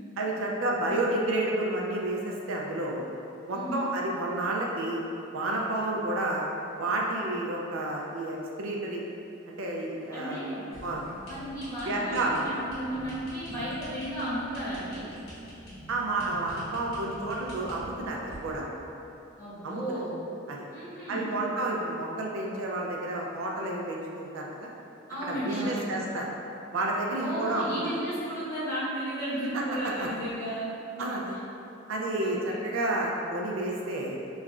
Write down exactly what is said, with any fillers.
అవి చక్కగా బయోడిగ్రేడబుల్‌వన్నీ వేసేస్తే అందులో, మొత్తం హ్మ్. అది కొన్నాళ్ళకి వానపాములు కూడా వాటి యొక్క ఈ ఎక్స్‌క్రీటరీ అంటే అంటే ఆహ్, ఆ! మనకి వానపాములు వ్యర్థాలు వాటికి మనకి బయట విడిగా అమ్ముతారా అండి? ఆ! మా వానపాము కొన్ని చోట్ల దొ అమ్ముతున్నారు అది కూడాను. అబ్బో! అమ్ముతున్నారు. అది. హుహు. అవి కొనటం ఇప్పుడు మొక్కలు పెంచే వాళ్ళ దగ్గర తోటలవి పెంచుతూ ఉంటారు కదా! అక్కడ అవునండి. బిజినెస్ అవును. చేస్తారు. వాళ్ళ దగ్గర ఇవి కూడా ఓహో! ఈ అమ్ముతున్నారు. బిజినెస్ కూడా ఉందని నాకు తెలీదండి. చూడండి నిజంగా. ఆ! అది. అది చక్కగా కొని వేస్తే